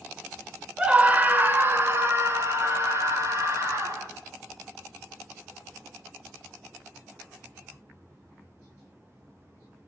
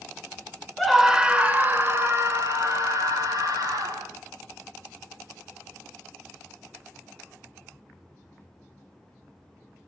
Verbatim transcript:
(no speech)